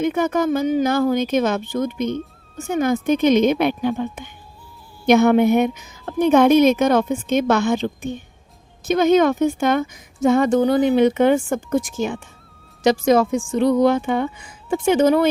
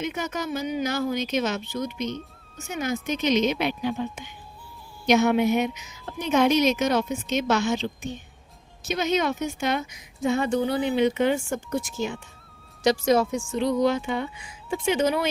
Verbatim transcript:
अलका का मन ना होने के बावजूद भी उसे नाश्ते के लिए बैठना पड़ता है। यहाँ मेहर अपनी गाड़ी लेकर ऑफिस के बाहर रुकती है कि वही ऑफिस था जहाँ दोनों ने मिलकर सब कुछ किया था। जब से ऑफिस शुरू हुआ था तब से दोनों